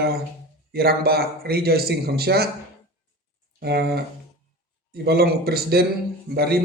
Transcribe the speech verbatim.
irang ba rejoicing khongsa ibalong presiden bari